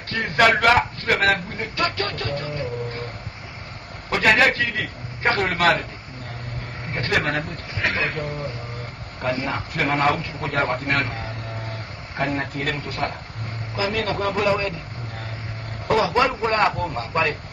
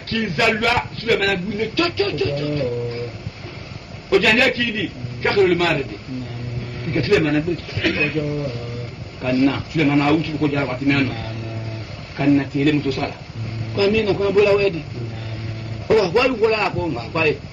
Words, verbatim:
kizalwa sube mana bunne to to to o janya kidi kakhul maradi kigatile mana bu kanna sube mana wutu ko jara watinano kanna tele muto sala kwa mimi na kuna bola wedi o wa walu bola ko ngwa